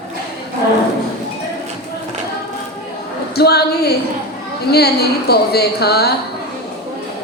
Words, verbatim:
Luangi, ingeni ito deka.